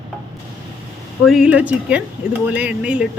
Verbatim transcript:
ഒരു kilo chicken ഇതുപോലെ എണ്ണയിലിട്ട്